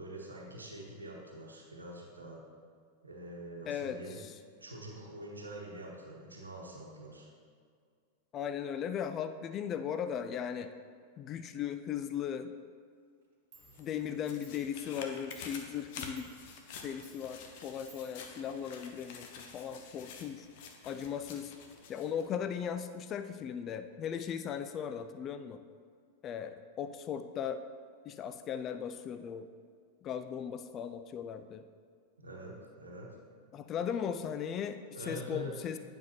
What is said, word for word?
Böyle sanki şey gibi yaptılar. Birazcık daha eee, nasıl diyelim, Evet. çocuk oyuncağı gibi yaptılar. Ucunu alsaladılar. Aynen öyle ve Hulk dediğin de bu arada yani güçlü, hızlı, demirden bir derisi var, zırh, şey, zırh gibi bir derisi var. Kolay kolay yani silahla da öldüremiyorsun falan, korkunç, acımasız. Ya onu o kadar iyi yansıtmışlar ki filmde. Hele şey sahnesi vardı, hatırlıyor musun? Ee, Oxford'da işte askerler basıyordu. Gaz bombası falan atıyorlardı. Evet, evet. Hatırladın mı o sahneyi? Ses bom ses